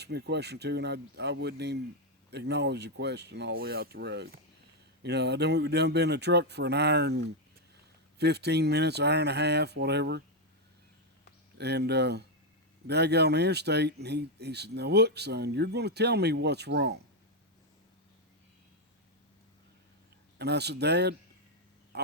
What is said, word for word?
asked me a question too, and I I wouldn't even acknowledge the question all the way out the road. You know, I done, we done been in a truck for an hour and fifteen minutes, hour and a half, whatever. And uh, Dad got on the interstate, and he, he said, now look, son, you're going to tell me what's wrong. And I said, Dad,